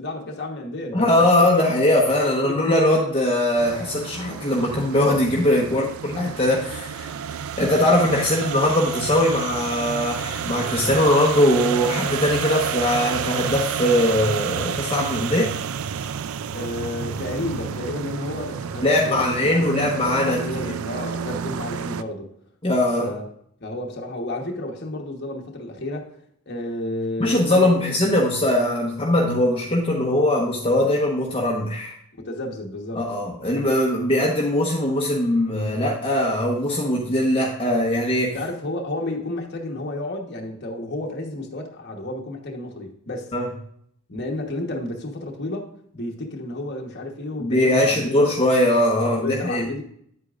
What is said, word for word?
بتلعب في كاس العالم للانديه. اه ده حقيقه فعلا. انا لولا الواد آه، حسين الشحات لما كان بيقعد يجيب ريكورد في كل حته ده. انت تعرف ان حسين النهارده متساوي مع مع كريستيانو رونالدو وحد تاني كده في في هداف آه، كاس العالم للانديه. آه، تقريبا تقريبا ان هو لعب مع العين ولعب معانا كتير. اه كان معانا برضه. يا فهو بصراحه هو على فكره وحسين برضه اتظلم الفتره الاخيره. مش آه، اتظلم حسين يا مس- يا محمد، هو مشكلته ان هو مستواه دايما مترنح. متذبذب بالظبط. اه اه يعني ب- بيقدم موسم وموسم آه، لا، او موسم واتنين لا يعني. انت عارف هو هو بيكون محتاج ان هو يقعد، يعني انت وهو في عز مستواه قعد، هو بيكون محتاج النقطه دي بس. آه. لانك اللي انت لما بتسيبه فتره طويله بيفتكر ان هو مش عارف ايه وبيزعل بيعيش الدور شويه. اه اه اه دي بيزعل على حقيقة. الجديد.